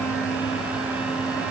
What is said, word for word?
(no speech)